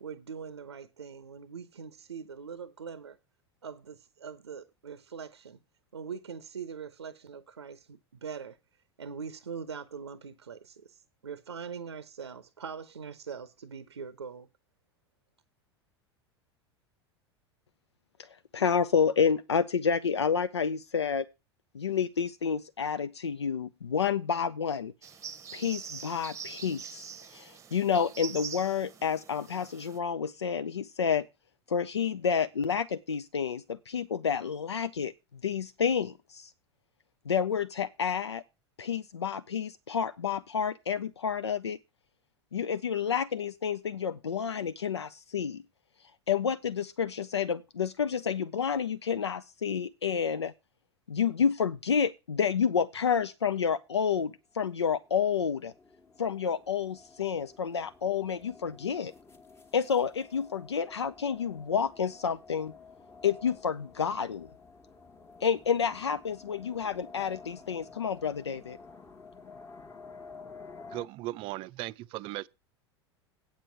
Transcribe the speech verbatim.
we're doing the right thing, when we can see the little glimmer of the of the reflection, when we can see the reflection of Christ better, and we smooth out the lumpy places, refining ourselves, polishing ourselves to be pure gold. Powerful. And Auntie Jackie, I like how you said you need these things added to you one by one, piece by piece. You know, in the word, as um, Pastor Jerome was saying, he said, for he that lacketh these things, the people that lack it, these things, that we're to add piece by piece, part by part, every part of it. You, if you're lacking these things, then you're blind and cannot see. And what did the scripture say? The, the scripture say you're blind and you cannot see, and you you forget that you were purged from your old, from your old, from your old sins, from that old man. You forget. And so if you forget, how can you walk in something if you've forgotten? And, and that happens when you haven't added these things. Come on, Brother David. Good, good morning. Thank you for the message.